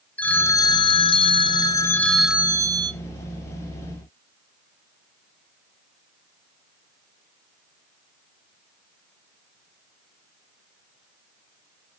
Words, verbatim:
(no speech)